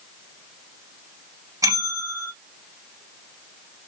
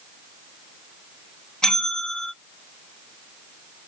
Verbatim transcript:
(no speech)